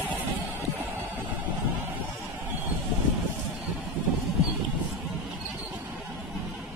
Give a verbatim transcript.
(no speech)